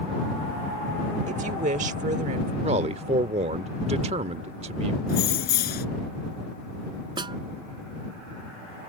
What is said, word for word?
If you wish further information... Raleigh, forewarned, determined to be...